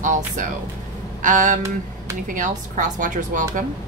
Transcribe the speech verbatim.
also. Um, anything else? Crosswatchers welcome.